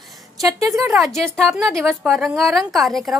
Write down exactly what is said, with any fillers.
छत्तीसगढ़ राज्य स्थापना दिवस पर रंगारंग कार्यक्रम।